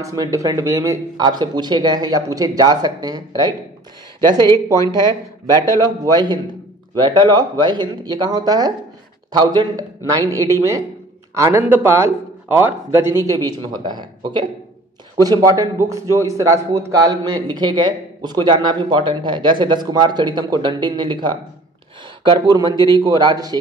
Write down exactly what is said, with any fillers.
में different way में आपसे पूछे गए हैं या पूछे जा सकते हैं, राइट। जैसे एक पॉइंट है battle of Y Hind, battle of Y Hind ये कहाँ होता है, थाउजेंड नाइन एडी में आनंदपाल और गजनी के बीच में होता है, ओके। कुछ इंपॉर्टेंट बुक्स जो इस राजपूत काल में लिखे गए उसको जानना भी इंपॉर्टेंट है, जैसे दस कुमार चरितम को डंडिन ने लिखा, कर्पूर मंजरी को राजशेखर